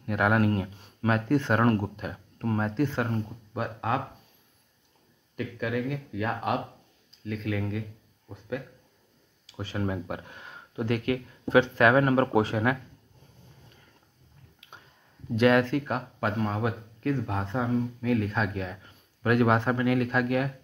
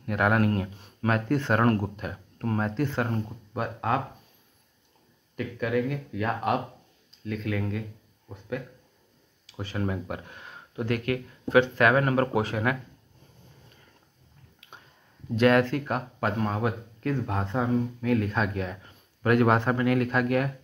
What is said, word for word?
निराला नहीं है, मैथिली शरण गुप्त है। तो मैथिली शरण गुप्त पर आप टिक करेंगे या आप लिख लेंगे उस पर क्वेश्चन बैंक पर। तो देखिए फिर सेवन नंबर क्वेश्चन है, जयसी का पद्मावत किस भाषा में लिखा गया है? ब्रज भाषा में नहीं लिखा गया है,